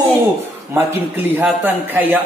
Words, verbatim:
Makin kelihatan kayak